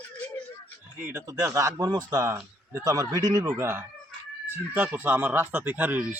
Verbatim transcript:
এটা তো দেখা আকবর মোস্তান, এটা তো আমার বেডি নিব গা। চিন্তা করছো আমার রাস্তাতে খারি